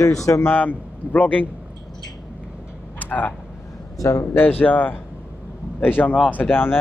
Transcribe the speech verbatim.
Do some um, vlogging. Uh, so there's uh, there's young Arthur down there.